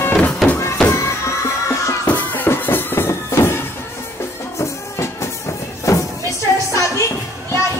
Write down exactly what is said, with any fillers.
Mister Sadik Lahi.